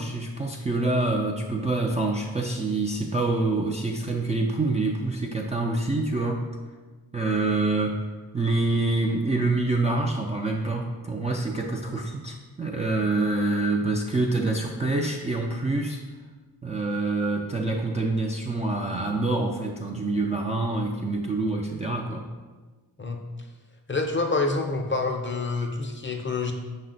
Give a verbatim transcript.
Je, je pense que là, tu peux pas. Enfin, je sais pas si c'est pas au, aussi extrême que les poules, mais les poules c'est catin aussi, tu vois. Euh, les, et le milieu marin, je t'en parle même pas. Pour moi, c'est catastrophique. Euh, parce que tu as de la surpêche et en plus, euh, tu as de la contamination à, à mort en fait, hein, du milieu marin avec les métaux lourds, et cetera quoi. Hum. Et là, tu vois, par exemple, on parle de tout ce qui est écologie.